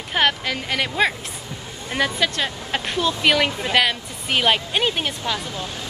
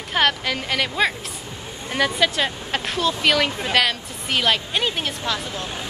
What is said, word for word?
cup and, and it works. And that's such a, a cool feeling for them to see, like, anything is possible.